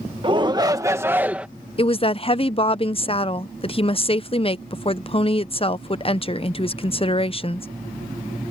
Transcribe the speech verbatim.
It was that heavy bobbing saddle that he must safely make before the pony itself would enter into his considerations.